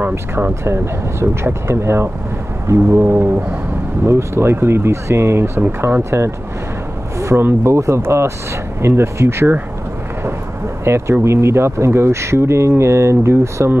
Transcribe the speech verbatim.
firearms content, so check him out. You will most likely be seeing some content from both of us in the future after we meet up and go shooting and do some